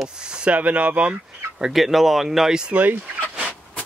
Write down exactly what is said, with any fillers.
Seven of them are getting along nicely.